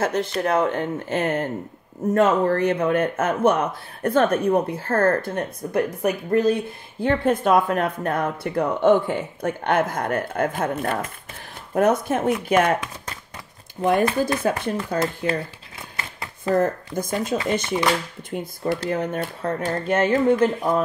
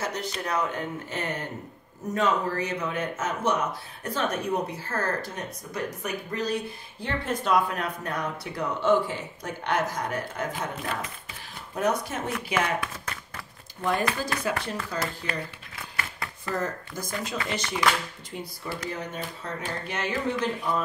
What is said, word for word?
cut this shit out and, and not worry about it. Uh, well, it's not that you won't be hurt, and it's, but it's like really, you're pissed off enough now to go, okay, like I've had it. I've had enough. What else can't we get? Why is the deception card here? For the central issue between Scorpio and their partner. Yeah, you're moving on.